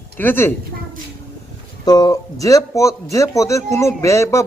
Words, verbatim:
ঠিক আছে। তো যে পদ যে পদের কোনো ব্যয় বা